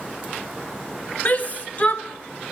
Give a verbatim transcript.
(no speech)